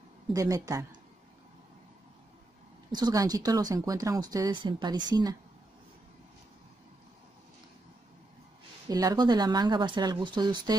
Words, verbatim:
de metal. Estos ganchitos los encuentran ustedes en parisina. El largo de la manga va a ser al gusto de ustedes.